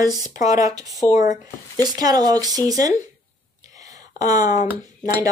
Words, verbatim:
as product for this catalog season. Um, nine dollars.